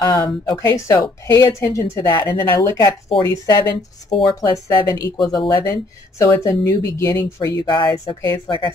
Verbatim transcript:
Um, okay, so pay attention to that. And then I look at forty-seven, four plus seven equals eleven. So it's a new beginning for you guys. Okay, it's like I